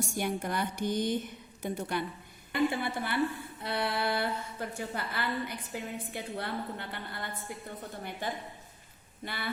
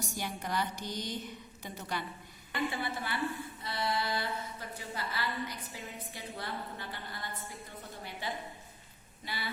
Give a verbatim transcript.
yang telah ditentukan. Teman-teman, eh, percobaan eksperimen kedua menggunakan alat spektrofotometer. Nah,